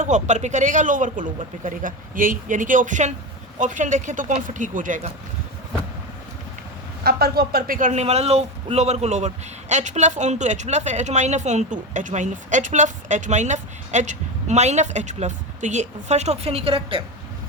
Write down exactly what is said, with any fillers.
को अपर पे करेगा, लोअर को लोअर पे करेगा, यही यानी कि ऑप्शन ऑप्शन देखें तो कौन सा ठीक हो जाएगा, अपर को अपर पे करने वाला, लो लोअर को lower, H plus on to H plus, H minus on to H minus, H plus H minus, H minus H plus, तो ये फर्स्ट ऑप्शन ही करेक्ट है।